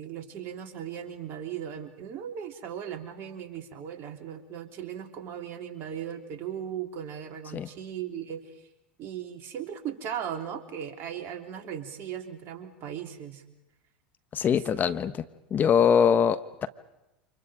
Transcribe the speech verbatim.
los chilenos habían invadido, no mis abuelas, más bien mis bisabuelas, los, los chilenos como habían invadido el Perú con la guerra con Sí, Chile. Y siempre he escuchado, ¿no? Que hay algunas rencillas entre ambos países. sí, Sí, totalmente. Yo